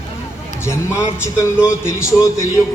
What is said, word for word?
జన్మార్చితంలో తెలిసో తెలియకో